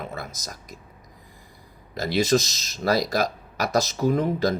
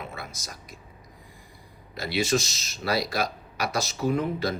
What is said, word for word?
orang sakit. Dan Yesus naik ke atas gunung dan